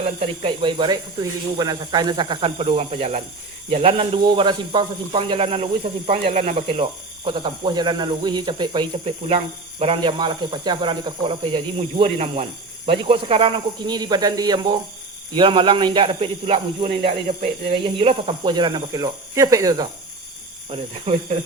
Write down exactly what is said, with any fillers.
Jalan Tarika Ibai-Bare putu hilingu bana sakay na sakakan paduang pajalan. Jalan nan duo bara simpang sa simpang jalan nan luwi sa simpang jalan na bakelo. Kota tampuh jalan nan luwi capek pai capek pulang barang dia malah ke pacah barang di kakola pe jadi mujua di namuan. Baji kok sekarang aku kini di badan di ambo. Ia malang na indak dapat ditulak mujua na indak dapat ya iyalah tampuh jalan na bakelo. Siapa itu tu? Ada tahu.